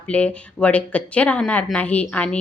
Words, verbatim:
आपले वडे कच्चे राहणार नाही आणि